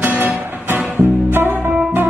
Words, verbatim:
(no speech)